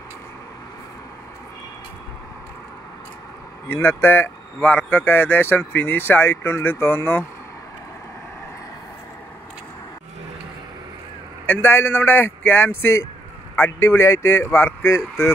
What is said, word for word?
ഇന്നത്തെ വർക്കൊക്കെ ഏകദേശം ഫിനിഷ് ആയിട്ടുണ്ട് തോന്നുന്നു. എന്തായാലും നമ്മുടെ കെ എം സി അടിപൊളിയായിട്ട് വർക്ക് തീർ